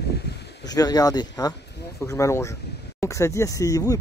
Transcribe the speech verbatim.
Je vais regarder, hein. Ouais. Faut que je m'allonge. Donc ça dit asseyez-vous.